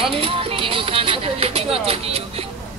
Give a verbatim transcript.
Honey? You go Canada. You go to the U S.